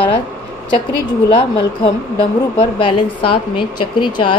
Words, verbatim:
चक्री झूला मलखम डमरू पर बैलेंस सात में चक्री चार